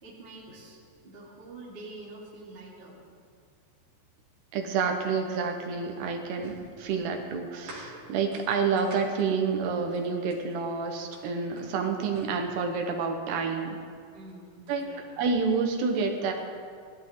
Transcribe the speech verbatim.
It makes the whole day, you know, feel lighter. Exactly, exactly. I can feel that too. Like, I love that feeling uh, when you get lost in something and forget about time. Mm, Like, yeah. I used to get that